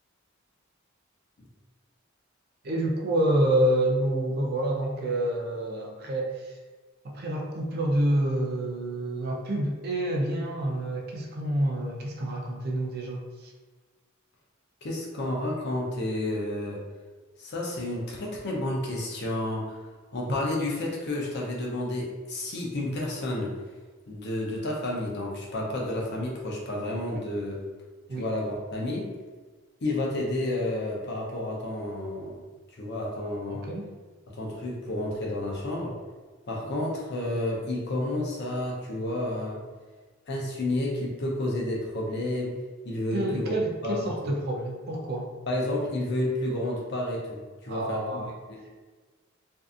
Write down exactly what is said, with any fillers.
Et du coup, euh, nous revoilà donc euh, après, après la coupure de la pub. Eh bien, euh, qu'est-ce qu'on euh, qu'est-ce qu'on racontait nous déjà? Qu'est-ce qu'on raconte? Et euh, ça, c'est une très très bonne question. On parlait du fait que je t'avais demandé si une personne de, de ta famille, donc je parle pas de la famille proche, je parle vraiment Oui, de, tu vois, oui, la grande famille, il va t'aider euh, par rapport à ton, tu vois, à ton, ok. à ton truc pour entrer dans la chambre. Par contre, euh, il commence à, tu vois, à insinuer qu'il peut causer des problèmes. Il veut une plus Hum, grande quelle, quelle part et sorte de tout. problème? Pourquoi? Par exemple, il veut une plus grande part et tout. Tu vas faire quoi avec Ah, lui?